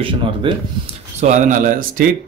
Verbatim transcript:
வருது. ஸோ அதனால் ஸ்டேட்